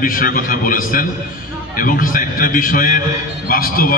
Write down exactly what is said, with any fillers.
বিষয়ের কথা বলেছেন এবং একটা বিষয়ে বাস্তব